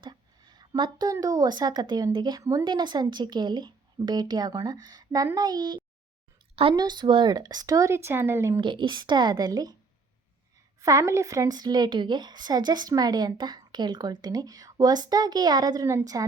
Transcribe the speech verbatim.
ಮತ್ತೊಂದು ಹೊಸ ಕಥೆಯೊಂದಿಗೆ ಮುಂದಿನ ಸಂಚಿಕೆಯಲ್ಲಿ ಭೇಟಿಯಾಗೋಣ. ನನ್ನ ಈ ಅನುಸ್ ವರ್ಡ್ ಸ್ಟೋರಿ ಚಾನೆಲ್ ನಿಮಗೆ ಇಷ್ಟ ಆದಲ್ಲಿ ಫ್ಯಾಮಿಲಿ ಫ್ರೆಂಡ್ಸ್ ರಿಲೇಟಿವ್ಗೆ ಸಜೆಸ್ಟ್ ಮಾಡಿ ಅಂತ ಕೇಳ್ಕೊಳ್ತೀನಿ. ಹೊಸದಾಗಿ ಯಾರಾದರೂ ನನ್ನ ಚಾನಲ್